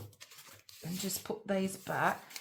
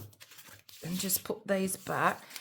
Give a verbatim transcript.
and just put these back.